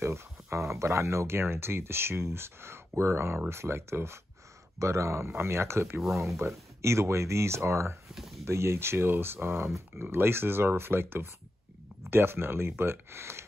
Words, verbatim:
reflective, uh, but I know guaranteed the shoes were uh, reflective. But, um, I mean, I could be wrong, but either way, these are the Ye Chills. Um, laces are reflective, definitely, but